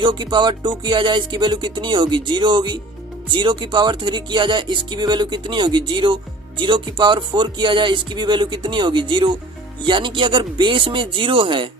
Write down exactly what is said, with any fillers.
Zero की power to किया जाए इसकी वैल्यू कितनी होगी, जीरो होगी। जीरो की पावर थ्री किया जाए इसकी भी वैल्यू कितनी होगी, जीरो। जीरो की पावर फोर किया जाए इसकी भी वैल्यू कितनी होगी, जीरो। यानी कि अगर बेस में जीरो है